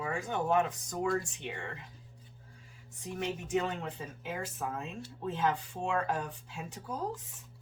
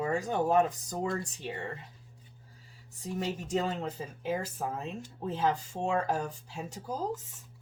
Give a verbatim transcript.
There's a lot of swords here. So you may be dealing with an air sign. We have Four of Pentacles.